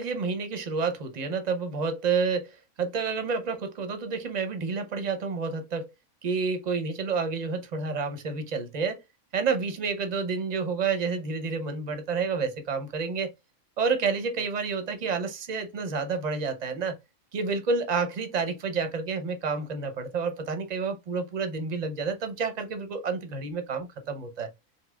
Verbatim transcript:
ये महीने की शुरुआत होती है ना तब बहुत हद तक अगर मैं अपना खुद को बताऊँ तो देखिए मैं भी ढीला पड़ जाता हूँ बहुत हद तक कि कोई नहीं चलो आगे जो है थोड़ा आराम से अभी चलते हैं, है ना? बीच में एक दो दिन जो होगा जैसे धीरे-धीरे मन बढ़ता रहेगा वैसे काम करेंगे। और कह लीजिए कई बार ये होता है कि आलस से इतना ज़्यादा बढ़ जाता है ना कि बिल्कुल आखिरी तारीख पर जाकर के हमें काम करना पड़ता है और पता नहीं कई बार पूरा-पूरा दिन भी लग जाता है तब जा कर के बिल्कुल अंत घड़ी में काम खत्म होता है।